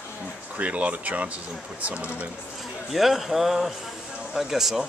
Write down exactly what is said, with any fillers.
create a lot of chances and put some of them in. Yeah, uh, I guess so.